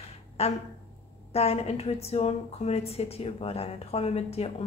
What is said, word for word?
Ähm, deine Intuition kommuniziert hier über deine Träume mit dir, um